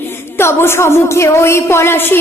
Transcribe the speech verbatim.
তব সম্মুখে ওই পলাশী